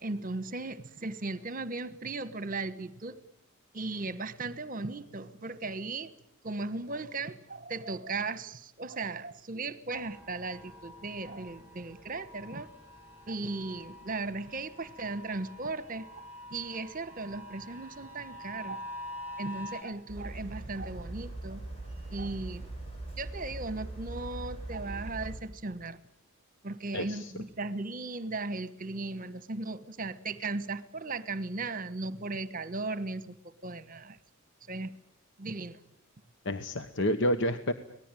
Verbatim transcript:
Entonces se siente más bien frío por la altitud y es bastante bonito porque ahí, como es un volcán, te tocas, o sea, subir pues hasta la altitud de, de, del cráter, ¿no? Y la verdad es que ahí pues te dan transporte y es cierto, los precios no son tan caros, entonces el tour es bastante bonito y yo te digo, no, no te vas a decepcionar porque hay unas vistas lindas, el clima, entonces no, o sea, te cansas por la caminada, no por el calor ni el sofoco de nada, eso es divino. Exacto, yo, yo, yo espero